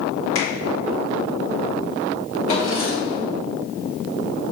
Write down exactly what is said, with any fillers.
(no speech)